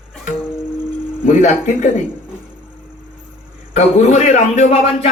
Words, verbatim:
मुली लागतील का नाही? का गुरुवारी रामदेव बाबांच्या